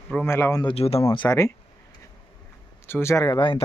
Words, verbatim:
Room ఎలా ఉందో చూద్దాం ఒకసారి. చూశారు కదా ఇంత